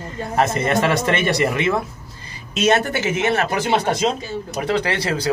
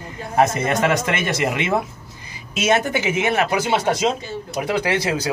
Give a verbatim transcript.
Hacia allá está la estrella, hacia arriba. Y antes de que lleguen a la próxima estación, ahorita ustedes se, se